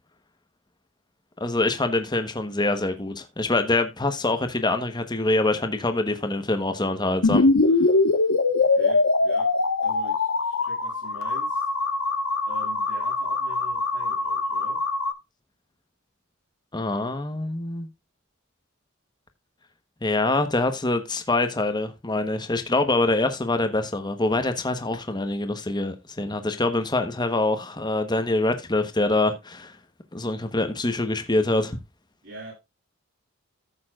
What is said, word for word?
Also ich fand den Film schon sehr, sehr gut. Ich meine, der passt zwar auch in viele andere Kategorie, aber ich fand die Comedy von dem Film auch sehr unterhaltsam. Okay, ja, also ich, ich check, was du meinst. Ähm, der hatte auch mehrere Teile, glaube ich, oder? Ähm, ja, der hatte zwei Teile, meine ich. Ich glaube aber, der erste war der bessere. Wobei der zweite auch schon einige lustige Szenen hatte. Ich glaube, im zweiten Teil war auch äh, Daniel Radcliffe, der da so einen kompletten Psycho gespielt hat. Ja,